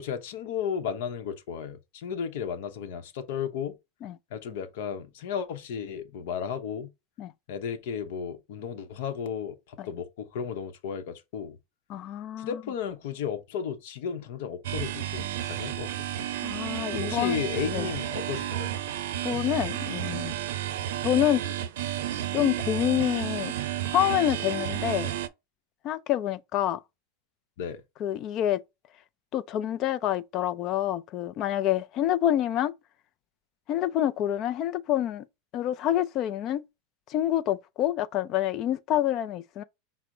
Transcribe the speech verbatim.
제가 친구 만나는 걸 좋아해요. 친구들끼리 만나서 그냥 수다 떨고, 네, 그냥 좀 약간 생각 없이 뭐 말하고, 네, 애들끼리 뭐 운동도 하고, 밥도 네. 먹고 그런 걸 너무 좋아해가지고, 아, 휴대폰은 굳이 없어도 지금 당장 없어도 되고 좀 가능한 것 같아요. 아, 혹시 이건, 네. A님 어떠신가요? 저는, 음, 저는 좀 고민이 처음에는 됐는데, 생각해보니까, 네, 그, 이게 또 전제가 있더라고요. 그, 만약에 핸드폰이면, 핸드폰을 고르면 핸드폰으로 사귈 수 있는 친구도 없고, 약간 만약에 인스타그램이 있으면